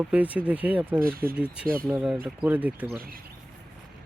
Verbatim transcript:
পেয়েছি দেখেই আপনাদেরকে দিচ্ছি, আপনারা এটা করে দেখতে পারেন।